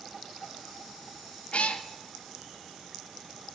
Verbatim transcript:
(no speech)